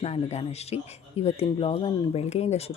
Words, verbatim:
ನಾನು ಗಾನಶ್ರೀ. ಇವತ್ತಿನ ಬ್ಲಾಗನ್ನು ಬೆಳಗ್ಗೆಯಿಂದ ಶುರು